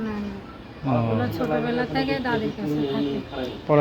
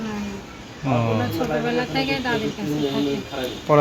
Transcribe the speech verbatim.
ছোটবেলা থেকে দাদির কাছে থাকে।